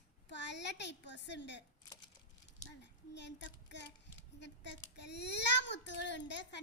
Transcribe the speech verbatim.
പല ടൈപ്പേഴ്സ് ഉണ്ട്. ഇങ്ങനത്തെ ഒക്കെ ഇങ്ങനത്തെ എല്ലാ മുത്തുകളും ഉണ്ട്.